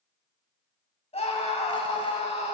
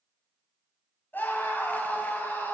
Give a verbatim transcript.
(no speech)